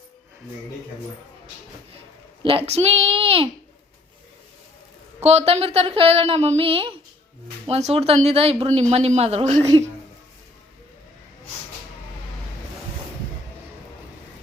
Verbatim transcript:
ಲಕ್ಷ್ಮಿ ಕೋತಂಬರಿ ತರ ಕೇಳಿಲ್ಲ ಮಮ್ಮಿ ಒಂದು ಸೂಟ್ ತಂದಿದ್ದ ಇಬ್ರು ನಿಮ್ಮ ನಿಮ್ಮ ಅದ್ರೊಳಗೆ